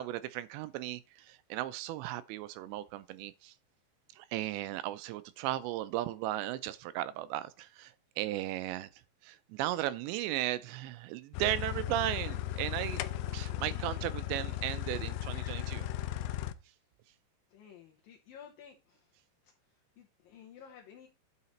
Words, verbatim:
with a different company, and I was so happy it was a remote company, and I was able to travel and blah blah blah, and I just forgot about that. And now that I'm needing it, they're not replying, and I my contract with them ended in twenty twenty-two. Dang, do you, you don't think you, dang, you don't have any